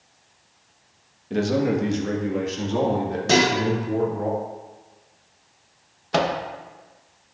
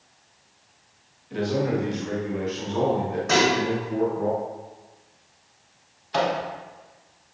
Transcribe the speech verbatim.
It is under these regulations only that we can import raw